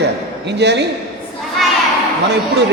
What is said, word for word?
ఏం చేయాలి? మనం ఇప్పుడు